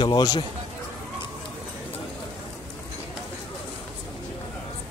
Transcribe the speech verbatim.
lože.